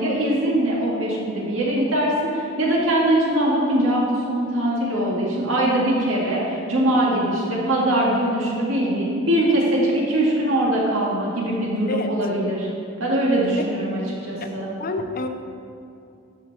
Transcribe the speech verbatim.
Ya izinle on beş günde bir yere gidersin ya da kendi açımdan bakınca hafta sonu tatil olduğu için ayda bir kere cuma gidişli, pazar dönüşlü bildiğin bir ülke seçip iki üç gün orada kalma gibi bir durum Evet. olabilir. Ben öyle düşünüyorum açıkçası. Ben, eee